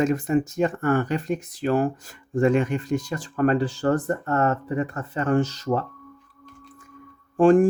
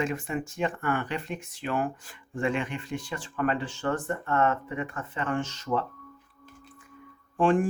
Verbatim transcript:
Vous allez vous sentir en réflexion, vous allez réfléchir sur pas mal de choses, à peut-être à faire un choix. On